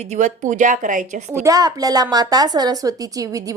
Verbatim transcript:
विधिवत पूजा करायची असते। उद्या आपल्याला माता सरस्वतीची विधिवत